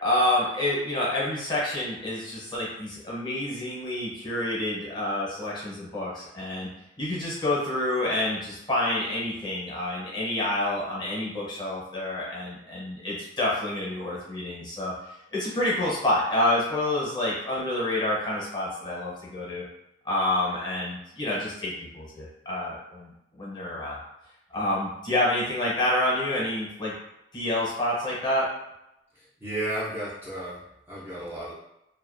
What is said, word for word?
Um, it you know, every section is just like these amazingly curated uh, selections of books, and you could just go through and just find anything uh, in any aisle on any bookshelf there, and and it's definitely going to be worth reading. So it's a pretty cool spot. Uh, it's one of those like under the radar kind of spots that I love to go to, um, and you know, just take people to uh, when, when they're around. Um, do you have anything like that around you? Any like D L spots like that? Yeah, I've got uh, I've got a lot of